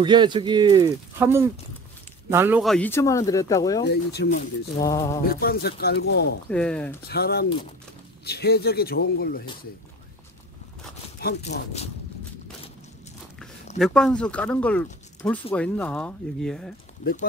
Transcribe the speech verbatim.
그게 저기 한목 난로가 이천만 원 들였다고요? 네, 이천만 원 들였어요. 와. 맥반석 깔고 예. 사람 최적에 좋은 걸로 했어요. 황토하고. 맥반석 깔은 걸 볼 수가 있나 여기에? 맥반